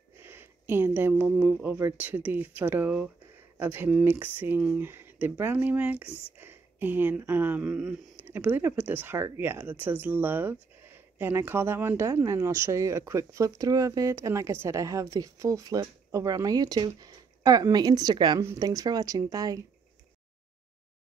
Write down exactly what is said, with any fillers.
And then we'll move over to the photo of him mixing the brownie mix. And um, I believe I put this heart, yeah, that says love. And I call that one done, and I'll show you a quick flip through of it. And like I said, I have the full flip over on my YouTube, or my Instagram. Thanks for watching. Bye.